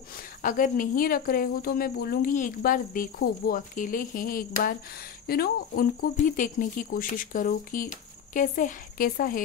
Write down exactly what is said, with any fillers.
अगर नहीं रख रहे हो तो मैं बोलूँगी एक बार देखो, वो अकेले हैं, एक बार यू नो उनको भी देखने की कोशिश करो कि कैसे कैसा है